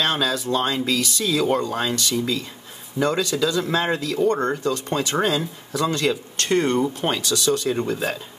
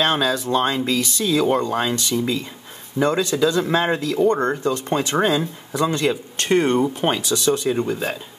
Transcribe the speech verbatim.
down as line B C or line C B. Notice it doesn't matter the order those points are in as long as you have two points associated with that.